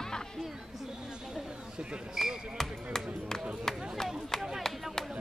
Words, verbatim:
siete tres.